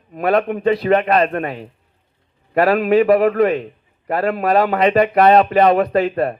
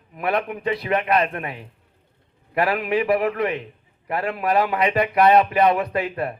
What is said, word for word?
मला तुमच्या शिव्या खायचं नाही, कारण मी बघडलोय, कारण मला माहित आहे काय आपली अवस्था इथं.